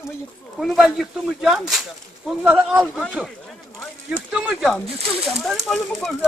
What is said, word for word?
Bunu ben yıktım mı can? Bunları al götür. Yıktı mı can? Yıktı mı can? Benim oğlumu böyle.